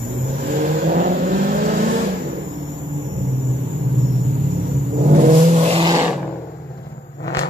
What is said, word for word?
(no speech)